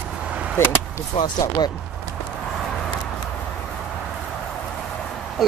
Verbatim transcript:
thing before I start work.